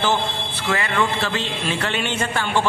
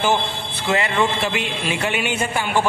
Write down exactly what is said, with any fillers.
तो square root कभी निकल ही नहीं सकता हमको।